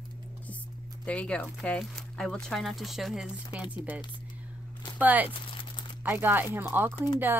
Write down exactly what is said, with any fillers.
Just, there you go, okay? I will try not to show his fancy bits. But I got him all cleaned up.